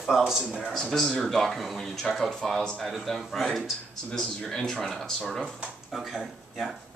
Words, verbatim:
files in there. So this is your document when you check out files, edit them, right? Right. So this is your intranet, sort of. Okay, yeah.